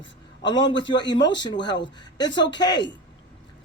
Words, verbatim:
along with your emotional health. It's okay